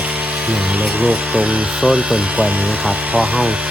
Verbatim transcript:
หยังโลกๆตรงโซนต้นกล้วยนี้ครับพอเฮา